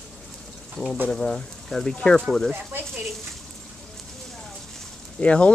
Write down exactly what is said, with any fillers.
A little bit of a, gotta be careful with this. Yeah, hold